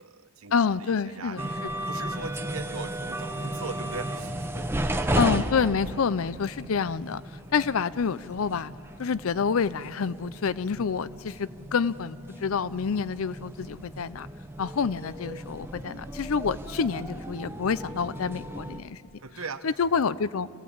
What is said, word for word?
经济的一哦对，些压力，是的是的。不是说今天就要重新找工作，对不对？嗯，对，没错没错，是这样的。但是吧，就有时候吧，就是觉得未来很不确定，就是我其实根本不知道明年的这个时候自己会在哪儿，然后后年的这个时候我会在哪儿。其实我去年这个时候也不会想到我在美国这件事情，呃，对啊。所以就会有这种